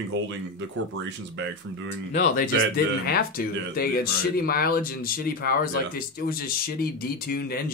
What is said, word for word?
holding the corporations back from doing. No, they just that, didn't uh, have to. Yeah, they had right. shitty mileage and shitty powers. Yeah. Like this, it was just shitty detuned engine.